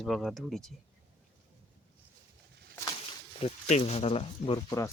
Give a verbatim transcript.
बघा धुळीची प्रत्येक झाडाला भरपूर असते.